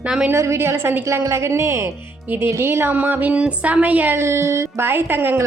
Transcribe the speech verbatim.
நாம் இன்னொரு வீடியோவில் சந்திக்கலாங்களா கண்ணு. இது லீலாம்மாவின் சமையல். பாய் தங்கங்களா.